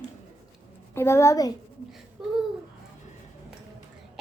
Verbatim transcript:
এভাবে হবে।